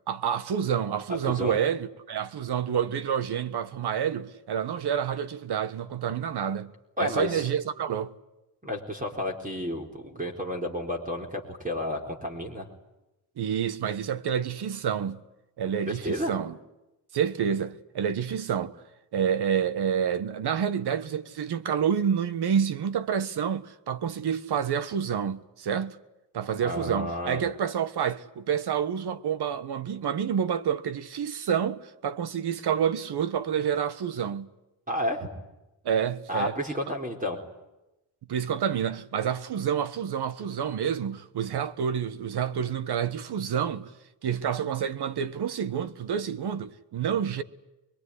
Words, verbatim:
A, a fusão, a A fusão do fusão? hélio, é, a fusão do, do hidrogênio para formar hélio, ela não gera radioatividade, não contamina nada. É Ué, só mas, energia, é só calor. mas o pessoal fala que o, o grande problema da bomba atômica é porque ela contamina. Isso, mas isso é porque ela é de fissão. Ela é de Certeza? fissão. Certeza, ela é de fissão. É, é, é, na realidade, você precisa de um calor inu- imenso e muita pressão para conseguir fazer a fusão, certo? Para fazer a fusão. Aí o que é que o Ah, pessoal faz? O pessoal usa uma bomba, uma, bi- uma mini bomba atômica de fissão para conseguir esse calor absurdo para poder gerar a fusão. ah, é? É, Ah, por isso que é. contamina, então. Por isso contamina. Mas a fusão, a fusão, a fusão mesmo, os reatores, os reatores nucleares de fusão, que o cara só consegue manter por um segundo, por dois segundos, não